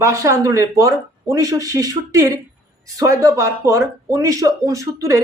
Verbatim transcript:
ভাষা আন্দোলনের পর উনিশশো ছেষট্টির ছয় দফার পর উনিশশো উনসত্তরের